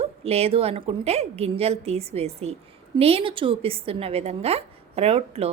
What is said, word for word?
లేదు అనుకుంటే గింజలు తీసివేసి నేను చూపిస్తున్న విధంగా రోట్లో